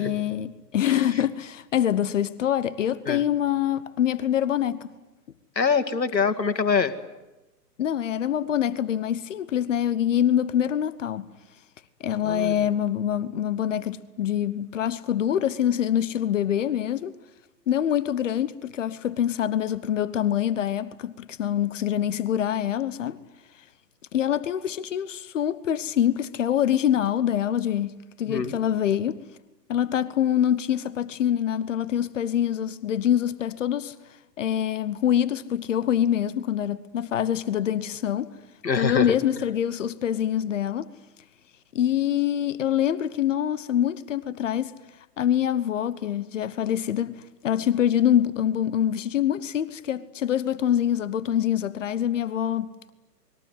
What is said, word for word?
Mas é da sua história. Eu tenho É. uma a minha primeira boneca. É, que legal. Como é que ela é? Não, era uma boneca bem mais simples, né, eu ganhei no meu primeiro Natal. Ela é Olha. uma uma uma boneca de de plástico duro, assim, no se no estilo bebê mesmo, não muito grande, porque eu acho que foi pensada mesmo para o meu tamanho da época, porque senão eu não conseguiria nem segurar ela, sabe. E ela tem um vestidinho super simples, que é o original dela, de do jeito que ela Uhum. veio. Ela tá com não tinha sapatinho nem nada, então ela tem os pezinhos, os dedinhos dos pés todos, eh, roídos, porque eu roí mesmo quando era na fase, acho que da dentição. Então eu mesma estraguei os os pezinhos dela. E eu lembro que, nossa, muito tempo atrás, a minha avó, que já é falecida, ela tinha perdido um um um vestidinho muito simples, que tinha dois botõezinhos botõezinhos atrás, e a minha avó